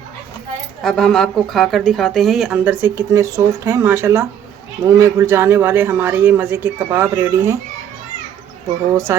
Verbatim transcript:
अब हम आपको खाकर दिखाते हैं ये अंदर से कितने सॉफ्ट हैं माशाल्लाह। मुंह में घुल जाने वाले हमारे ये मज़े के कबाब रेडी हैं। बहुत सारे